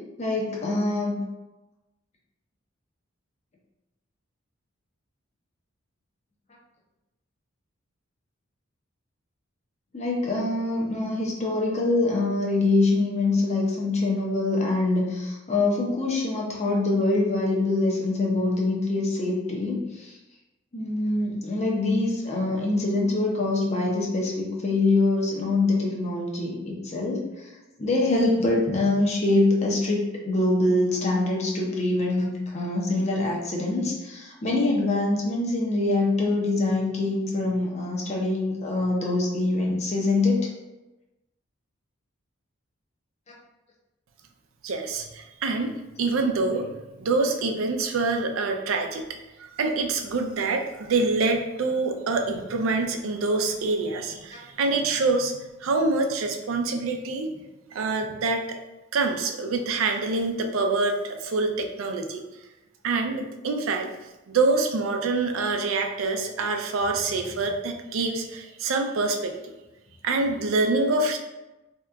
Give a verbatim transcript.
Like, uh, like uh, uh, historical uh, radiation events like some Chernobyl and uh, Fukushima taught the world valuable lessons about the nuclear safety. Mm, like these uh, incidents were caused by the specific failures, not the technology itself. They helped uh, shape a strict global standards to prevent uh, similar accidents. Many advancements in reactor design came from uh, studying uh, those events, isn't it? Yes, and even though those events were uh, tragic, and it's good that they led to uh, improvements in those areas, and it shows how much responsibility uh, that comes with handling the powerful technology. And in fact, those modern uh, reactors are far safer. That gives some perspective and learning of